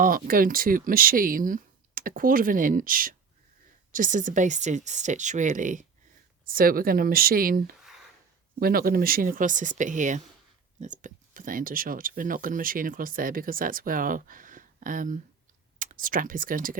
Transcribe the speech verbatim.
are going to machine a quarter of an inch just as a base stitch really. So we're going to machine, we're not going to machine across this bit here. Let's put, put that into shot. We're not going to machine across there because that's where our um, strap is going to go.